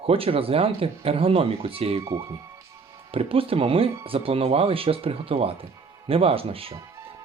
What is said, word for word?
Хочу розглянути ергономіку цієї кухні. Припустимо, ми запланували щось приготувати. Неважно що.